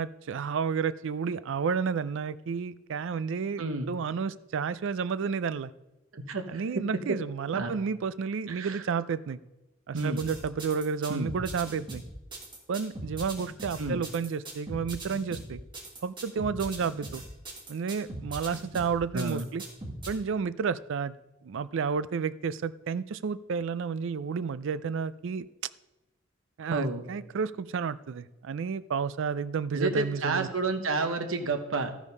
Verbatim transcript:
चहा वगैरेची एवढी आवड आहे ना त्यांना, की काय म्हणजे तो हं. माणूस चहाशिवाय जमतच नाही त्यांना. आणि नक्कीच मला पण हां. मी पर्सनली मी कधी चहा पीत नाही. अशा हं, कोणत्या टपरीवर वगैरे जाऊन मी कुठे हं. चहा पीत नाही. पण जेव्हा गोष्ट आपल्या हं. लोकांची असते किंवा मित्रांची असते, फक्त तेव्हा जाऊन चहा पितो. म्हणजे मला असं चहा आवडत नाही हां. मोस्टली. पण जेव्हा मित्र असतात, आपले आवडते व्यक्ती असतात, त्यांच्यासोबत प्यायला ना म्हणजे एवढी मज्जा येते ना, की हां, काय हो. खरंच खूप छान वाटतं ते. आणि पावसात एकदम म्हणजे भिजत आहे ते मी चहा सगळं. सोडून चहावरची गप्पा.